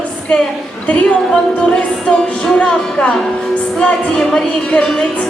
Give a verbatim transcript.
Трио бандуристок «Журавка» в складі Марії Керниць.